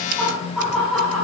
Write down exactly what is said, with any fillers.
(no speech)